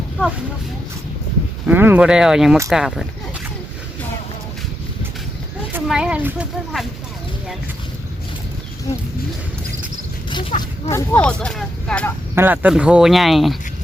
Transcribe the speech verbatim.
อืมบ่ได้เอาอย่างมากราบเพิ่นทำไมเห็นเพื่อนเพื่อนพันสองเหรียญมันโผล่ตัวนึงกันอ่ะมันละต้นโพใหญ่